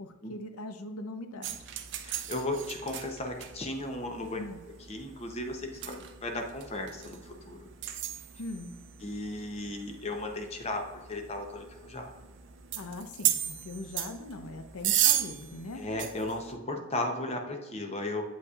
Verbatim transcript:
porque ele ajuda na umidade. Eu vou te confessar que tinha um no banheiro aqui, inclusive eu sei que isso vai dar conversa no futuro. Hum. E eu mandei tirar porque ele tava todo enferrujado. Ah, sim, enferrujado não, é até insalubre, né? É, eu não suportava olhar para aquilo, aí eu